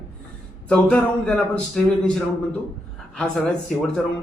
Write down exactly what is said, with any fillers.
चौथा राऊंड ज्याला आपण स्ट्रे वेगळीची राऊंड म्हणतो, हा सगळ्यात शेवटचा राऊंड